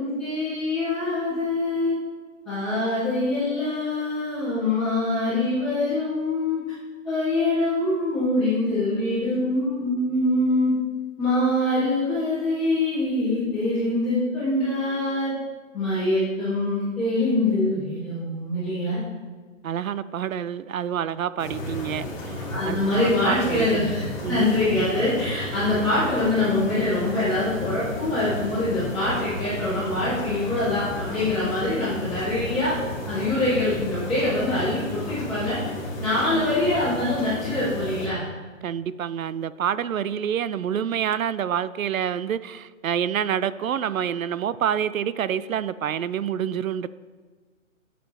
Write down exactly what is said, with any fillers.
தெரியாத பாதையெல்லாம் மாறி வரும் பயணம் முடிந்துவிடும் மாறுவதை தெரிந்து கொண்டால் மயக்கம் தெளிந்துவிடும் இல்லையா? அழகான பாடல். அதுவும் அழகா பாடிட்டீங்க. அந்த மாதிரி வாழ்க்கையில நன்றிங்க. அது அந்த பாட்டு வந்து நம்ம உண்மையில ரொம்ப ஏதாவது குழப்பமா இருக்கும்போது இந்த பாட்டை கேட்டோம்னா வாழ்க்கை இவ்வளோதான் அப்படிங்கிற மாதிரி நமக்கு நிறையா அறிவுரைகள் அப்படியே வந்து அள்ளி கொட்டிருப்பாங்க. நாலு வரியா இருந்தாலும் நச்சு இருக்கும் இல்லைங்களா? கண்டிப்பாங்க. அந்த பாடல் வரியிலேயே அந்த முழுமையான அந்த வாழ்க்கையில வந்து அ என்ன நடக்கும்? நம்ம என்னென்னமோ பாதைய தேடி கடைசியில அந்த பயணமே முடிஞ்சிரும்ன்ற